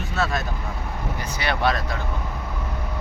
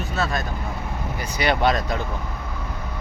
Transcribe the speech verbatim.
ના થાય તમને કે છે બારે તડકો